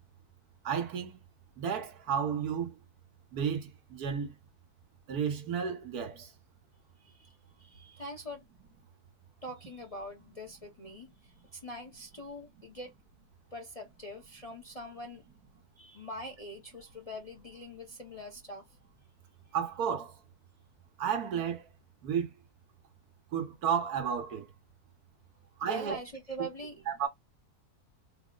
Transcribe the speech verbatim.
I think that's how you bridge generational gaps. Thanks for talking about this with me. It's nice to get perceptive from someone my age who's probably dealing with similar stuff. Of course, I am glad we could talk about it. I Well, have I should been thinking probably about